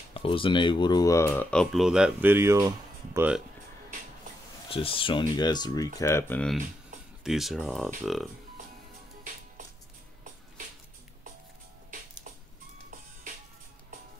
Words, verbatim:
I wasn't able to uh, upload that video, but just showing you guys the recap, and then these are all the